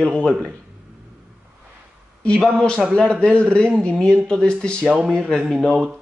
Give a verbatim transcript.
el Google Play. Y vamos a hablar del rendimiento de este Xiaomi Redmi Note